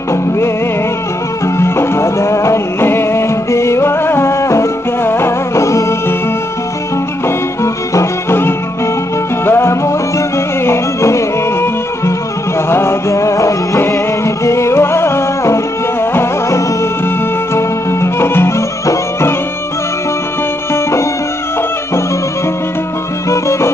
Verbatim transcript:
هذا الندي والثاني بموت من بين هذا الندي والثاني